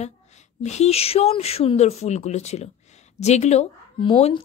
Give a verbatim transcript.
ভীষণ সুন্দর ফুলগুলো ছিল, যেগুলো মন